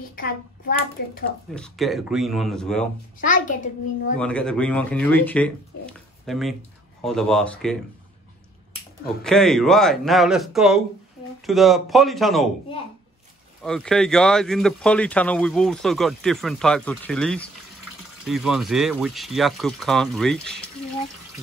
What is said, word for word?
You can grab the top. Let's get a green one as well. Shall I get the green one? You want to get the green one? Can you reach it? Yeah. Let me hold the basket. Okay, right. Now let's go yeah. to the polytunnel. Yeah. Okay, guys. In the polytunnel, we've also got different types of chilies. These ones here, which Jakub can't reach. Yeah.